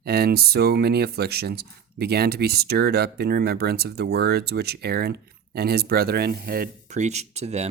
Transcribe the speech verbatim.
and so many afflictions, began to be stirred up in remembrance of the words which Aaron and his brethren had preached to them.